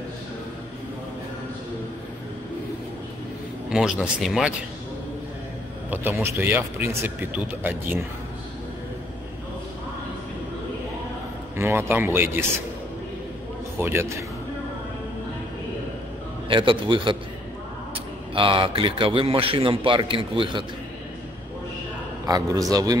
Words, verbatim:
Можно снимать, потому что я, в принципе, тут один. Ну, а там ледис ходят. Этот выход. А к легковым машинам паркинг выход. А грузовым